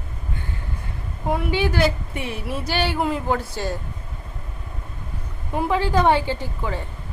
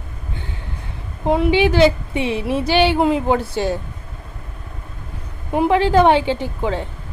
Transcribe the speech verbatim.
পণ্ডিত ব্যক্তি নিজেই ঘুমিয়ে পড়ছে, ঘুম পাড়ি দাও ভাইকে ঠিক করে।